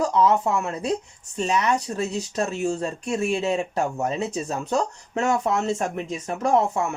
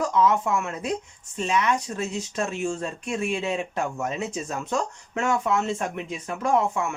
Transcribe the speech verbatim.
ఆ ఫామ్ అనేది slash register యూజర్కి redirect అవ్వాలని ఇచ్చేసాం. సో మనం ఆ ఫామ్ని సబ్మిట్ చేసినప్పుడు ఆ ఫామ్